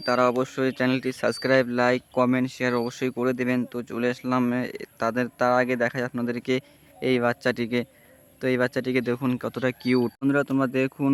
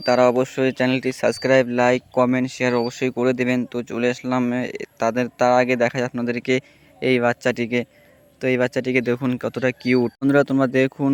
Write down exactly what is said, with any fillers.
তারা অবশ্যই চ্যানেলটি সাবস্ক্রাইব, লাইক, কমেন্ট, শেয়ার অবশ্যই করে দেবেন। তো চলে আসলাম তাদের তার আগে দেখায় আপনাদেরকে এই বাচ্চাটিকে। তো এই বাচ্চাটিকে দেখুন কতটা কিউট। বন্ধুরা তোমরা দেখুন